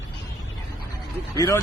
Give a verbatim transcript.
ఈరోజు